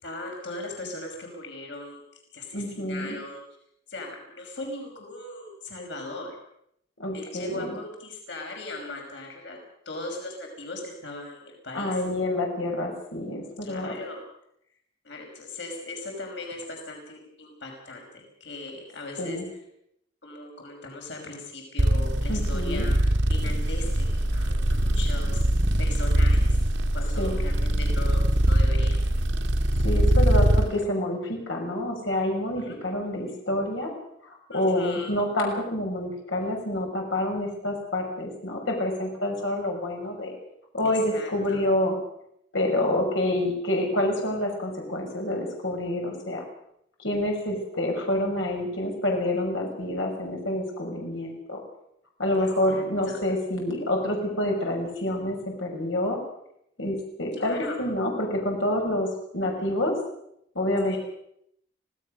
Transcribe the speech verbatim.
estaban todas las personas que murieron, que Ujú. asesinaron, o sea, no fue ningún salvador. Él llegó a Okey. conquistar y a matar a todos los nativos que estaban en el país. Ahí en la tierra, sí, es verdad. Claro, claro, entonces eso también es bastante impactante, que a veces, Sí. como comentamos al principio, la Ujú. historia enaltece a, a muchos personajes cuando Sí. realmente no, no deberían. Sí, es verdad, porque se modifica, ¿no? O sea, ahí Ujú, modificaron la historia, o ujú, no tanto como modificarla, sino taparon estas partes, ¿no? Te presentan solo lo bueno de hoy exacto, descubrió, pero okey, ¿qué cuáles fueron las consecuencias de descubrir? O sea, ¿quiénes, este, fueron ahí? ¿Quiénes perdieron las vidas en ese descubrimiento? A lo mejor, no exacto. sé si otro tipo de tradiciones se perdió, este, tal vez Claro, sí, ¿no? Porque con todos los nativos, obviamente sí.